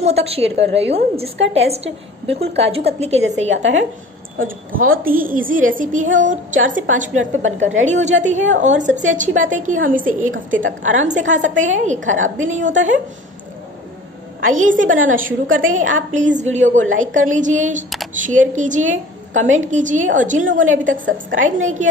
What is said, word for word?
तक शेयर कर रही हूँ, जिसका टेस्ट बिल्कुल काजू कतली के जैसे ही आता है और बहुत ही इजी रेसिपी है और चार से पाँच मिनट पे बनकर रेडी हो जाती है। और सबसे अच्छी बात है कि हम इसे एक हफ्ते तक आराम से खा सकते हैं, ये खराब भी नहीं होता है। आइए इसे बनाना शुरू करते हैं। आप प्लीज़ वीडियो को लाइक कर लीजिए, शेयर कीजिए, कमेंट कीजिए और जिन लोगों ने अभी तक सब्सक्राइब नहीं किया